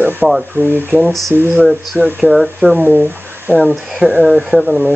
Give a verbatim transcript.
part. We can see that character move and ha have animation.